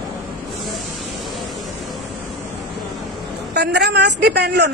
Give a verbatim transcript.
पंद्रह मास्क भी पहन लो।